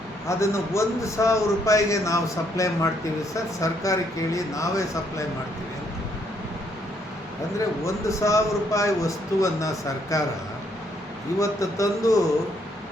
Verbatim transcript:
ಅದನ್ನು ಒಂದು ಸಾವಿರ ರೂಪಾಯಿಗೆ ನಾವು ಸಪ್ಲೈ ಮಾಡ್ತೀವಿ ಸರ್, ಸರ್ಕಾರಿ ಕೇಳಿ ನಾವೇ ಸಪ್ಲೈ ಮಾಡ್ತೀವಿ ಅಂತ. ಅಂದರೆ ಒಂದು ಸಾವಿರ ರೂಪಾಯಿ ವಸ್ತುವನ್ನು ಸರ್ಕಾರ ಇವತ್ತು ತಂದು